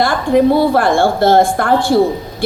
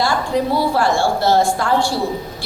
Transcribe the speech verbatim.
That removal of the statue